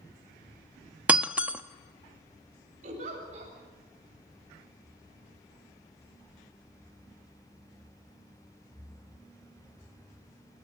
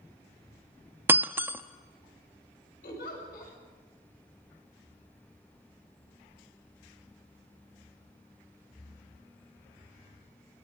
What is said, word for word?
(no speech)